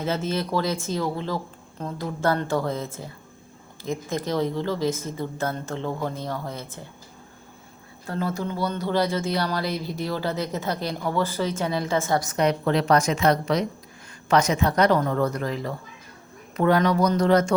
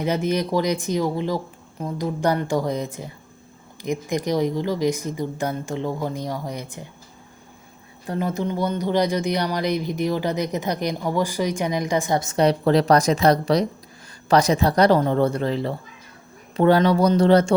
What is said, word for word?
ময়দা দিয়ে করেছি ওগুলো দুর্দান্ত হয়েছে, এর থেকে ওইগুলো বেশি দুর্দান্ত লোভনীয় হয়েছে। তো নতুন বন্ধুরা যদি আমার এই ভিডিওটা দেখে থাকেন অবশ্যই চ্যানেলটা সাবস্ক্রাইব করে পাশে থাকবে, পাশে থাকার অনুরোধ রইল। পুরানো বন্ধুরা তো